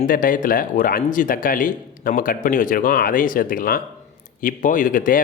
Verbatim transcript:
இந்த டயத்தில் ஒரு அஞ்சு தக்காளி நம்ம கட் பண்ணி வச்சுருக்கோம், அதையும் சேர்த்துக்கலாம். இப்போது இதுக்கு தேவை